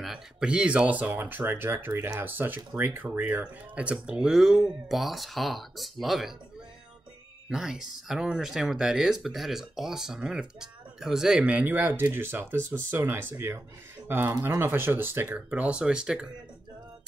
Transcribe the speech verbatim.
that. But he's also on trajectory to have such a great career. It's a blue Boss Hogs. Love it. Nice. I don't understand what that is, but that is awesome. I'm gonna, Jose, man, you outdid yourself. This was so nice of you. Um, I don't know if I showed the sticker, but also a sticker.